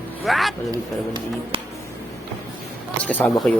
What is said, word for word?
What? Malagit pa naman dito. Tapos kasama ko yung